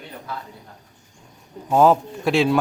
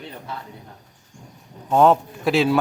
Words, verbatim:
นี่เราพลาดเลยครับอ๋อกระเด็นมา